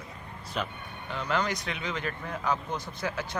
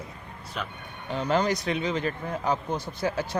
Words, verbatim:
Start. Ma'am, इस railway budget में आपको सबसे अच्छा